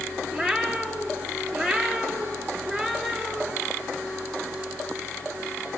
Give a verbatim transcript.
(no speech)